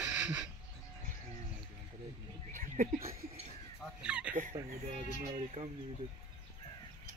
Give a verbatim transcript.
Kastan udah ada mau rekam nih.